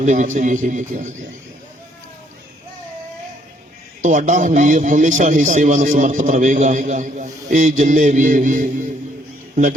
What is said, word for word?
ਦੇ ਵਿੱਚ ਇਹੀ ਲਿਖਿਆ ਤੁਹਾਡਾ ਵੀਰ ਹਮੇਸ਼ਾ ਹੀ ਸੇਵਾ ਨੂੰ ਸਮਰਪਿਤ ਰਹੇਗਾ। ਇਹ ਜਿੰਨੇ ਵੀ